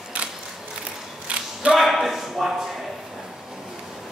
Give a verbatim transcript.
Strike this white head.